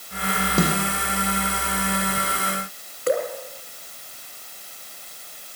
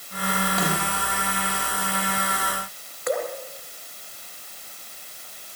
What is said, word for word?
(no speech)